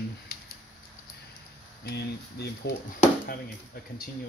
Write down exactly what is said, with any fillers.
and the important having a, a continuous